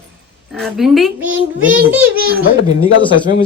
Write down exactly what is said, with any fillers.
भिंडी भिंडी भिंडी का तो सच में